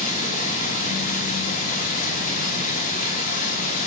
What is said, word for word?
(no speech)